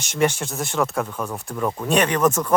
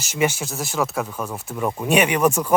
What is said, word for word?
Śmiesznie, że ze środka wychodzą w tym roku. Nie wiem, o co chodzi.